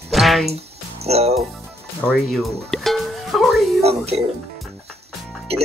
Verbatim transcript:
Hi. Hello. How are you? How are you? I'm good.